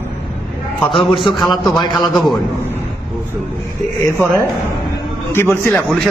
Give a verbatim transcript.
কথা বলছো খালাতো ভাই খালাতো বোন, এরপরে কি বলছিলা পুলিশ?